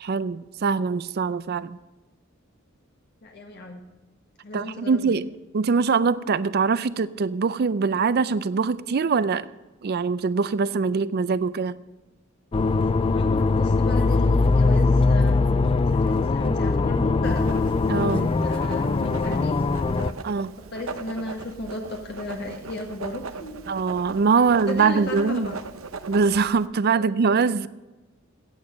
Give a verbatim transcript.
حلو، سهلة مش صعبة فعلا. لا يامي قوي. طب لازم تجربيها. انتي انتي ما شاء الله بتع- بتعرفي تت- تطبخي بالعادة عشان بتطبخي كتير، ولا يعني بتطبخي بس ما يجيلك مزاج وكده؟ بصي بعد الجواز آم، زي ما انت عارفة اه. ابتديت آه، اطبخ عادي. اه. فاضطريت ان انا اشوف موضوع الطبخ ده ايه اخباره. اه، ما هو بعد ابتدينا نتعلم الجواز. بقى. بالظبط بعد الجواز